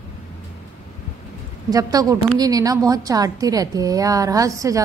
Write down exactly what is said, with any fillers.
जब तक उठूंगी नहीं ना बहुत चाटती रहती है यार, हद से ज्यादा